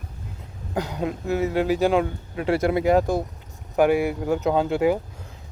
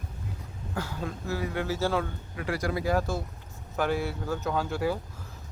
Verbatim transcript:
religion और literature में क्या है तो सारे मतलब चौहान जो थे वो